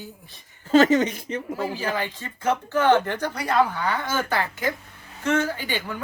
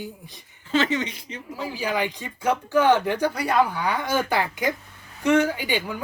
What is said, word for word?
ไม่มีคลิปไม่มีอะไรคลิปครับก็เดี๋ยวจะพยายามหาเออแต่คลิปคือไอเด็กมัน